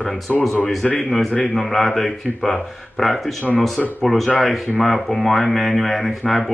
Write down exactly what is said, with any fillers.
Francozov, izredno, izredno mlada ekipa, praktično na vseh položajih imajo po mojem mnenju enih najbolj